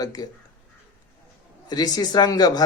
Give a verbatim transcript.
Rishyashringa